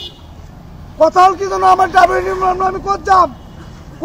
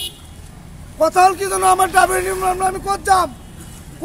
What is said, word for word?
কথা হল কি জানো আমার ডাবল আমি কোথাও